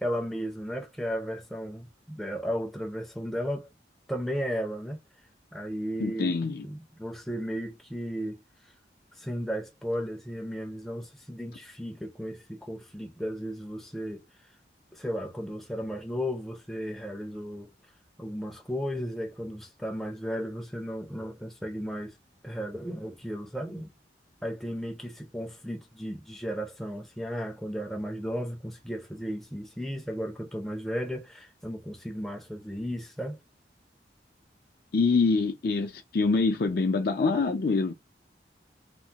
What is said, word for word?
ela mesma, né? Porque a versão dela, a outra versão dela também é ela, né? Aí Entendi. você meio que, sem dar spoiler, assim, a minha visão, você se identifica com esse conflito. Às vezes você, sei lá, quando você era mais novo, você realizou algumas coisas, aí quando você está mais velho, você não, não consegue mais realizar aquilo, sabe? Aí tem meio que esse conflito de, de geração, assim, ah, quando eu era mais nova eu conseguia fazer isso, isso e isso, agora que eu tô mais velha, eu não consigo mais fazer isso, sabe? E esse filme aí foi bem badalado, ele.